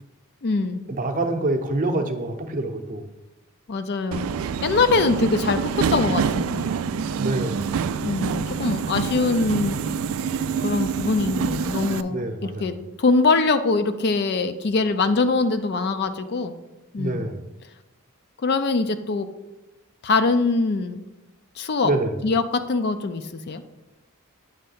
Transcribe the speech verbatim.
음. 나가는 거에 걸려 가지고 안 뽑히더라고요 또. 맞아요. 옛날에는 되게 잘 뽑혔던 것 같아요. 네. 뭔가 쪼끔 아쉬운 그런 부분이 있네요. 너무 네 맞아요. 이렇게 돈 벌려고 이렇게 기계를 만져 놓은 데도 많아 가지고 음. 네. 그러면 이제 또 다른 추억, 네네. 기억 같은 거 좀 있으세요?